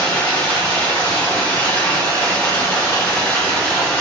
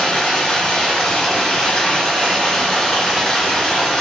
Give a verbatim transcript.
(no speech)